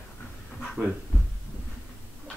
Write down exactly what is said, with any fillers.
Good.